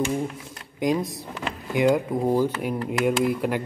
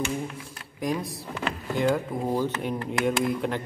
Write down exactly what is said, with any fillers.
two pins here, two holes in where we connect